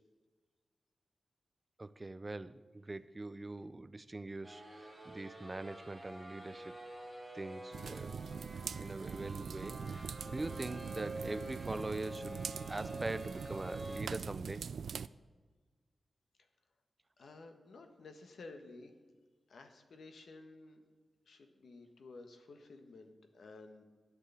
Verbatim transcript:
Okay, well, great. You you distinguish these management and leadership things uh, in a well way. Do you think that every follower should aspire to become a leader someday? Uh, not necessarily. Aspiration should be towards fulfillment and